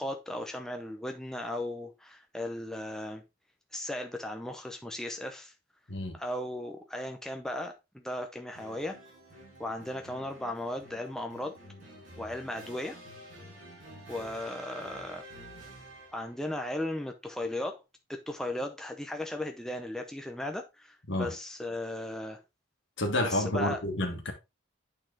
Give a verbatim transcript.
الاسقاط او شمع الودن او السائل بتاع المخ اسمه سي اس اف او ايا كان بقى، ده كيمياء حيويه. وعندنا كمان اربع مواد، علم امراض وعلم ادويه، وعندنا علم الطفيليات. الطفيليات دي حاجه شبه الديدان اللي هي بتيجي في المعده، بس تصدق بس بقى